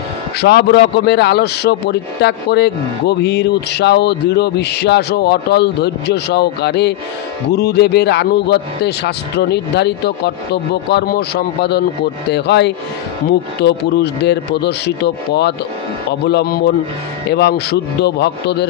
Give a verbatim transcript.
সব রকমের আলস্য পরিত্যাগ করে গভীর উৎসাহ, দৃঢ় বিশ্বাস ও অটল ধৈর্য সহকারে গুরুদেবের আনুগত্যে শাস্ত্র নির্ধারিত কর্তব্য কর্ম সম্পাদন করতে হয়। মুক্ত পুরুষদের প্রদর্শিত পথ অবলম্বন এবং শুদ্ধ ভক্তদের